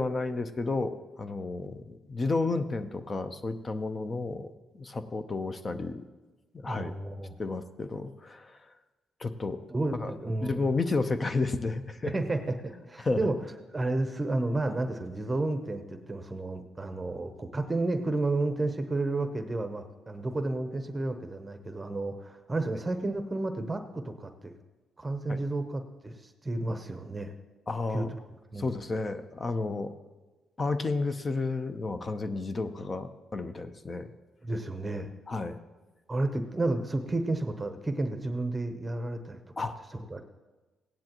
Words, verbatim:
はないんですけど、あの、自動運転とかそういったもののサポートをしたり、はい、してますけど、ちょっと、すごい、なんかうん、自分も未知の世界ですね。でも、あれです、あの、まあ、なんですか、自動運転って言っても、その、あの、こう勝手にね、車が運転してくれるわけでは、まあ、あのどこでも運転してくれるわけではないけど、あの、あれですよね、最近の車ってバックとかって完全はい。自動化ってしていますよね。ピューああ、と、うそうですん。ね。あの、パーキングするのは完全に自動化があるみたいですね。ですよね。はい。あれって、なんか、そう経験したことある、経験というか自分でやられたりとかってしあ、たことある？